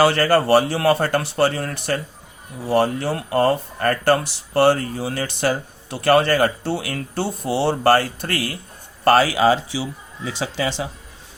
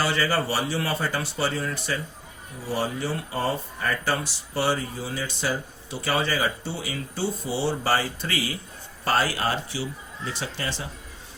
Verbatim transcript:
हो जाएगा volume of atoms per unit cell, volume of atoms per unit cell, तो क्या हो जाएगा two into four by three pi are cube लिख सकते हैं ऐसा।